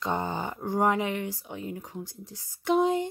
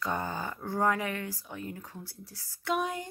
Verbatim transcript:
got rhinos or unicorns in disguise.